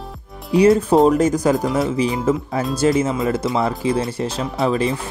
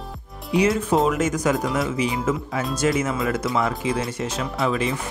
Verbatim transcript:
ഈ ഒരു ഫോൾഡ് ചെയ്ത സ്ഥലത്ത് നിന്ന് വീണ്ടും അഞ്ചടി നമ്മളെടുത്ത് മാർക്ക് ചെയ്തതിന് ശേഷം അവിടെയും